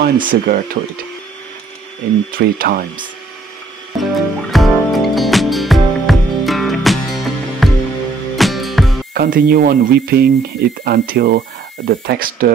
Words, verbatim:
fine cigarette to it in three times. Continue on whipping it until the texture